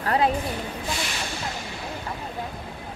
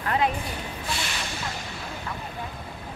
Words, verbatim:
Ở đây thì có cái tổng cái tông mình có cái tổng này đây.